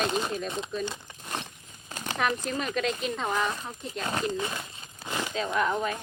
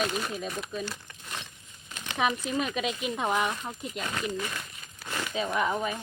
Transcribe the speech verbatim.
จริงๆเลยบุกเกินทำชิมือก็ได้กินถ้าว่าเขาคิดอยากกินแต่ว่าเอาไว้